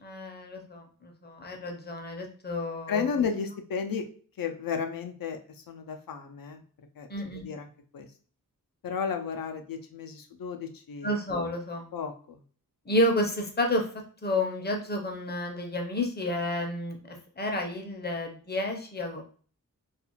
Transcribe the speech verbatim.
Eh, lo so, lo so, hai ragione, hai detto Prendono degli stipendi che veramente sono da fame eh, perché c'è da mh-mh. dire anche questo. Però lavorare dieci mesi su dodici Lo so, lo è so. poco. Io quest'estate ho fatto un viaggio con degli amici, ehm, e f era il dieci ago